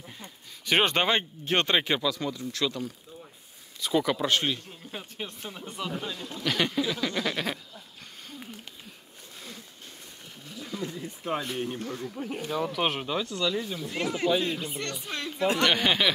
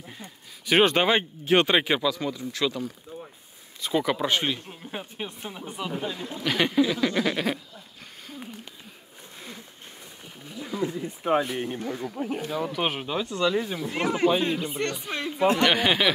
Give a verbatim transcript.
Сереж, давай геотрекер посмотрим, что там, давай. Сколько давай, прошли. Ответственное задание. Стали, я не могу понять. Я вот тоже. Давайте залезем и просто поедем, блин.